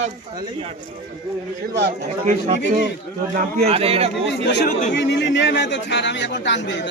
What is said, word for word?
তোর নাম কি?